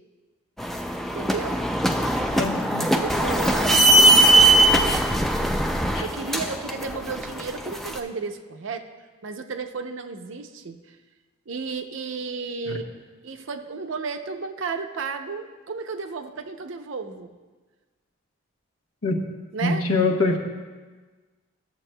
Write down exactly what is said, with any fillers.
Mas o telefone não existe, e, e, e foi um boleto bancário pago. Como é que eu devolvo? Para quem que eu devolvo? Eu, né? Tinha outra...